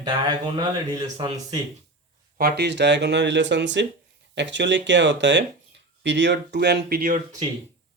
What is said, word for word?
Diagonal relationship. What is diagonal relationship? Actually क्या होता है, period to and period three